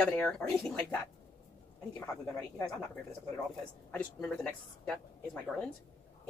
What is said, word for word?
oven air or anything like that. I need to get my hot glue gun ready. You guys, I'm not prepared for this episode at all because I just remember the next step is my garland.